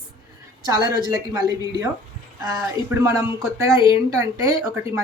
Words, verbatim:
చాలా రోజులకి మళ్ళీ వీడియో. ఇప్పుడు మనం కొత్తగా ఏంటంటే ఒకటి